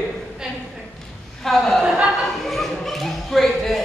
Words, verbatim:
have a great day.